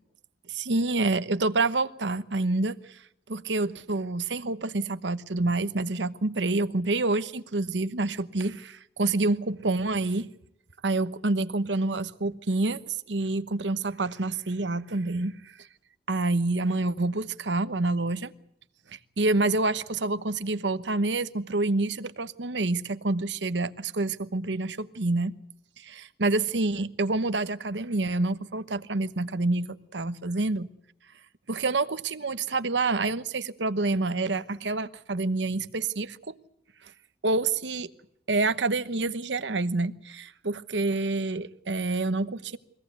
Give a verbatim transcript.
Sim, é, eu tô pra voltar ainda, porque eu tô sem roupa, sem sapato e tudo mais, mas eu já comprei. Eu comprei hoje, inclusive, na Shopee. Consegui um cupom aí. Aí eu andei comprando as roupinhas e comprei um sapato na C e A também. Aí amanhã eu vou buscar lá na loja. E, mas eu acho que eu só vou conseguir voltar mesmo pro início do próximo mês, que é quando chega as coisas que eu comprei na Shopee, né? Mas assim, eu vou mudar de academia. Eu não vou voltar para a mesma academia que eu tava fazendo, porque eu não curti muito, sabe lá? Aí eu não sei se o problema era aquela academia em específico ou se é academias em gerais, né? Porque é, eu não curti.